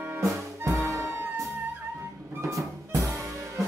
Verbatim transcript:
(no speech)